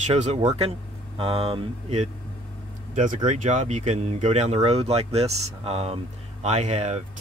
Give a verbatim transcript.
Shows it working. Um, it does a great job. You can go down the road like this. Um, I have